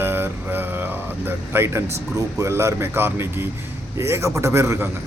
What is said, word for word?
அந்த Titans group எல்லாருமே, Carnegie, ஏகப்பட்ட பேர் இருக்காங்க.